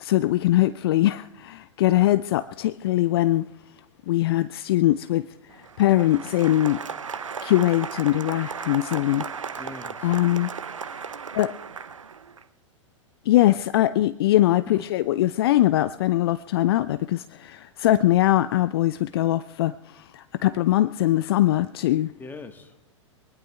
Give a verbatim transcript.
so that we can hopefully get a heads up, particularly when we had students with parents in Kuwait and Iraq and so on. Um, but yes, uh, you, you know, I appreciate what you're saying about spending a lot of time out there, because certainly our, our boys would go off for a couple of months in the summer to yes.